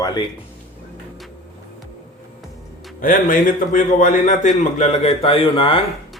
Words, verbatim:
Kawali. Ayan, mainit na po yung kawali natin. Maglalagay tayo ng